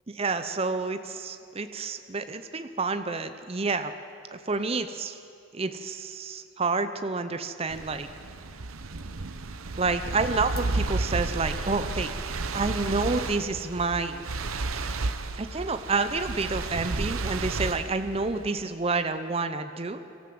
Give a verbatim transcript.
Yeah, so it's it's but it's been fun, but yeah, for me it's it's hard to understand like like I love when people says like, "Oh, okay, I know this is my." I kind of a little bit of envy when they say like, "I know this is what I wanna do,"